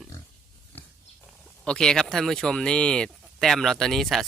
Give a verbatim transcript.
โอเคครับท่านผู้ชมนี่แต้มเราตอนนี้สะ